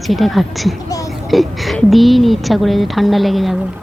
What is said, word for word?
সেটা খাচ্ছে দিইনি ইচ্ছা করে যে ঠান্ডা লেগে যাবে।